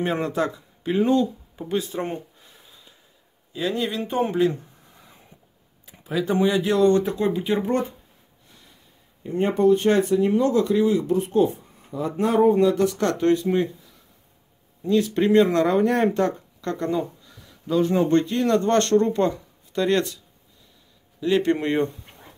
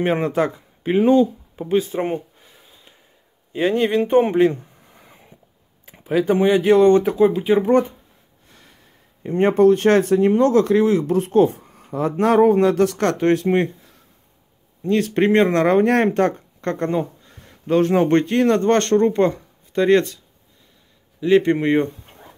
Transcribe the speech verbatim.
Примерно так пильнул по-быстрому. И они винтом, блин. Поэтому я делаю вот такой бутерброд. И у меня получается немного кривых брусков, а одна ровная доска. То есть мы низ примерно равняем так, как оно должно быть. И на два шурупа в торец лепим ее